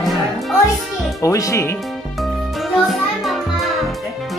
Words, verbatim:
おいしい。おいしい？ちょうだいママ。